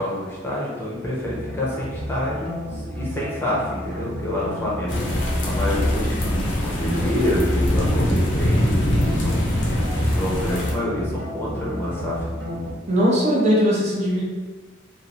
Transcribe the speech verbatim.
do estágio, então ele prefere ficar sem estágio e sem S A F, entendeu? Porque lá no Flamengo, a maioria dos líderes, dos alunos que tem, a maioria são contra uma S A F. Não só a ideia de você se